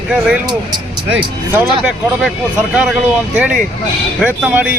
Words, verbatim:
ರೈಲು ಸೌಲಭ್ಯ ಕೊಡಬೇಕು ಸರ್ಕಾರಗಳು ಅಂತೇಳಿ ಪ್ರಯತ್ನ ಮಾಡಿ